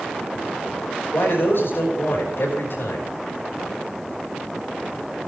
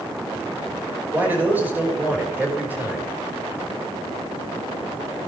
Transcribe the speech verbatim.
Why do those that don't want it every time?